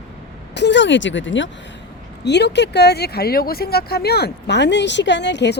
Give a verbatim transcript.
풍성해지거든요. 이렇게까지 가려고 생각하면 많은 시간을 계속